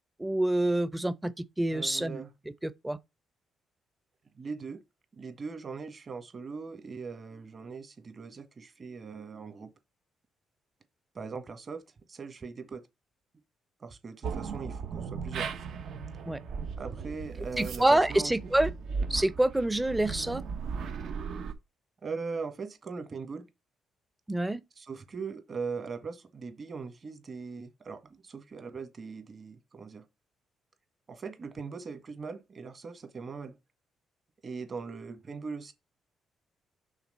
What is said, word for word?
Ou, heu, vous en pratiquez, heu, seul, Heu, quelquefois? les deux, les deux, j'en ai, je fais en solo et heu, j'en ai, c'est des loisirs que je fais, heu, en groupe. Par exemple, l'airsoft, ça, je fais avec des potes parce que de toute façon, il faut qu'on soit plusieurs. Ouais. Après, Et c'est heu, la quoi et c'est patinoire, quoi c'est quoi comme jeu, l'airsoft? heu, en fait, c'est comme le paintball, Ouais, sauf que, heu, à la place des billes, on utilise des alors, sauf qu'à la place des des comment dire? En fait, le paintball, ça fait plus mal et l'airsoft, ça fait moins mal et dans le paintball aussi